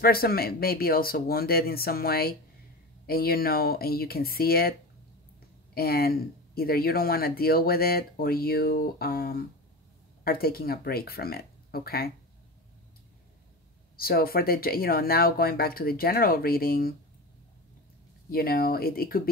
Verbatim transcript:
person may, may be also wounded in some way, and you know, and you can see it, and either you don't want to deal with it, or you um, are taking a break from it, okay? So for the, you know, now going back to the general reading, you know, it, it could be